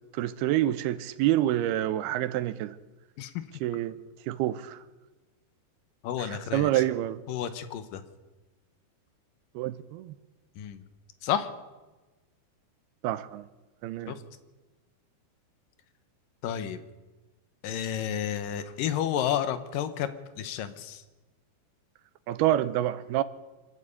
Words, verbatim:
تولستوي وشكسبير و- وحاجة تانية كده. تشي- تشيخوف. هو سما الاخراني غريبة أوي. هو تشيكوف ده. هو تشيخوف. مم. صح. صح. فنان. شفت. طيب آه... ايه هو اقرب كوكب للشمس؟ عطارد ده بقى، لا